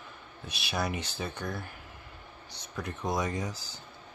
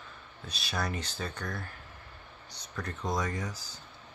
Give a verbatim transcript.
the shiny sticker. It's pretty cool, I guess.